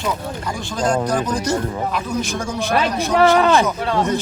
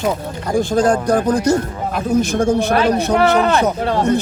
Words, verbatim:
আঠারোশো টাকা তেরো পনেরো আট উনিশশো টাকা উনিশশো টাকা উনিশশো উনিশশো